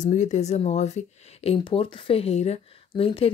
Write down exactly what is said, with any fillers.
dois mil e dezenove, em Porto Ferreira, no interior